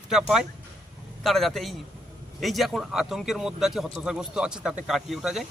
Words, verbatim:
পায় তারা যাতে এই এই যে এখন আতঙ্কের মধ্যে আছে, হতাশাগ্রস্ত আছে, তাতে কাটিয়ে ওঠা যায়।